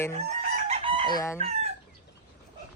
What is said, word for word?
Ayan.